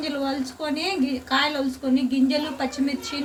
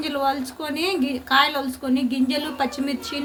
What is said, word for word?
గింజలు వలుచుకొని కాయలు వలుచుకొని గింజలు పచ్చిమిర్చి